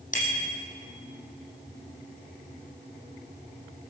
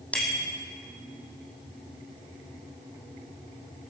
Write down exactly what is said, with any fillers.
(no speech)